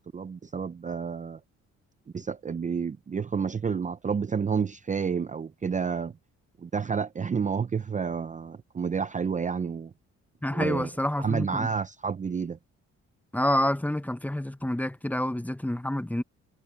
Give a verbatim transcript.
الطلاب بسبب آه، بس... بي... بيدخل مشاكل مع الطلاب بسبب ان هو مش فاهم او كده. وده خلق يعني مواقف آه، كوميدية حلوة يعني و... ايوه الصراحه وعمل الفيلم كان، معاه اصحاب جديدة. اه آه، الفيلم كان فيه حتة كوميديا كتير أوي، بالذات إن محمد هنيدي